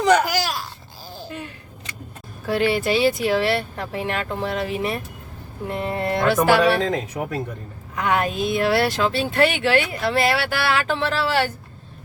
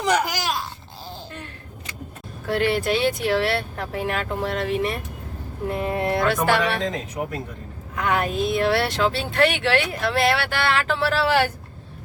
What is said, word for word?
ઘરે જઈએ છીએ હવે આ ભાઈને આટો મરાવીને ને રસ્તામાં નહીં શોપિંગ કરીને. હા એ હવે શોપિંગ થઈ ગઈ. અમે આવ્યા હતા આટો મરાવવા જ